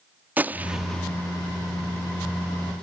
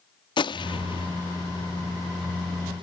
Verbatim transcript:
(no speech)